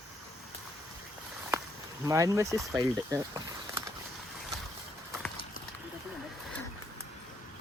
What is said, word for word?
Man versus Wild.